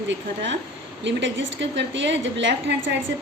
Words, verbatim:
देखा था। Limit exist कब करती है, जब लेफ्ट हैंड साइड से